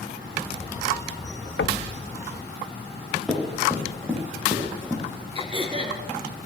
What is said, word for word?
(no speech)